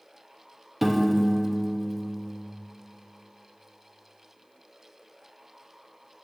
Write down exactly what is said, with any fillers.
(no speech)